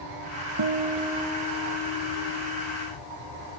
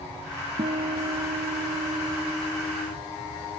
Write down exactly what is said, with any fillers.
(no speech)